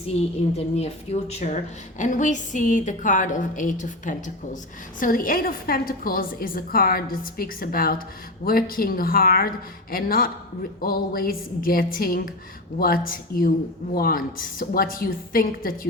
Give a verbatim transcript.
see in the near future, and we see the card of Eight of Pentacles. So the Eight of Pentacles is a card that speaks about working hard and not always getting what you want, so what you think that you